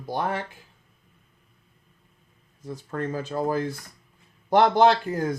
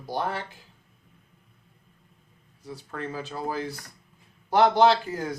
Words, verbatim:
black. That's pretty much always black. Black is